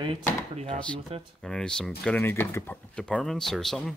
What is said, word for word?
Pretty happy with it. Got any some got any good departments or something?